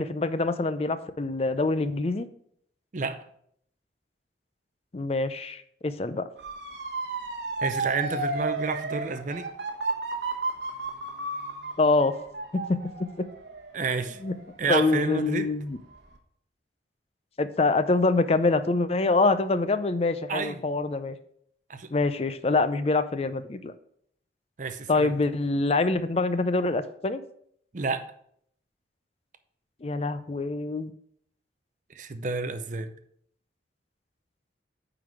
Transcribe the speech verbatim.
في دماغك ده مثلا بيلعب في الدوري الانجليزي؟ لا. ماشي، اسال بقى. ماشي، لا انت في دماغك بيلعب في الدوري الاسباني؟ اه. ماشي، يلعب في ريال مدريد؟ انت هتفضل مكمل هتقول ما هي اه هتفضل مكمل. ماشي، حلو ايوه. الحوار ده. ماشي ماشي قشطة. لا مش بيلعب في ريال مدريد، لا. ماشي، طيب اسألني. اللاعب اللي في دماغك ده في الدوري الاسباني؟ لا، يا لهوي. مش الدوري الاسباني.